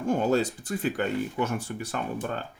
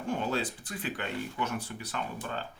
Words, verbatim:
Ну, але є специфіка і кожен собі сам вибирає.